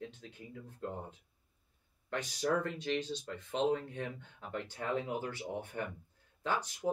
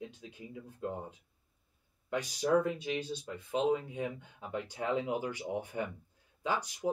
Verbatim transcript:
into the kingdom of God. By serving Jesus, by following him, and by telling others of him. That's what